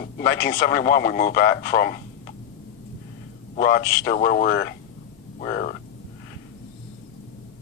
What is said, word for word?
nineteen seventy-one, we moved back from Rochester, where we're, we're